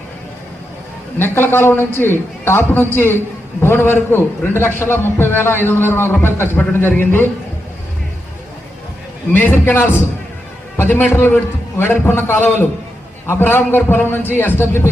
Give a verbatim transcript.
నెక్కల కాలువ నుంచి టాప్ నుంచి బోర్డు వరకు రెండు లక్షల ముప్పై వేల ఐదు వందల ఇరవై నాలుగు రూపాయలు ఖర్చు పెట్టడం జరిగింది. మేజర్ కెనాల్స్ పది మీటర్ల వెడల్పున్న కాలువలు అబ్రహాం గారి పొలం నుంచి ఎస్డబ్ల్యూపీ